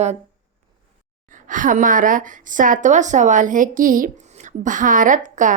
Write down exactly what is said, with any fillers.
हमारा सातवां सवाल है कि भारत का